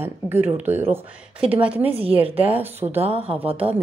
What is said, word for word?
Qürur duyuruq. Xidmətimiz yerdə, suda, havada,